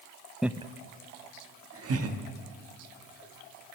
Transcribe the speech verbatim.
(no speech)